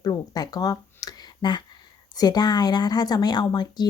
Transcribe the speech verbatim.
ปลูกแต่ก็นะเสียดายนะคะถ้าจะไม่เอามากิน